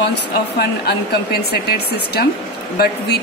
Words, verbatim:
of an uncompensated system, but we